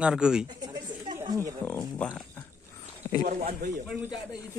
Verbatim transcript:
Ngar gửi.